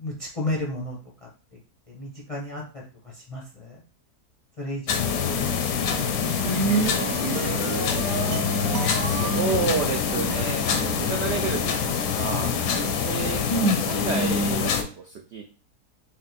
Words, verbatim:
打ち込めるものとかって言って身近にあったりとかします？それ以上にそうですね。歌のレベルとか、えー、以外結構好き